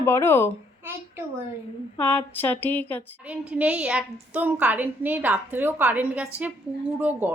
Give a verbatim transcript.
বড় একটু বড়। আচ্ছা ঠিক আছে। কারেন্ট নেই, একদম কারেন্ট নেই, রাত্রেও কারেন্ট গেছে, পুরো গরম।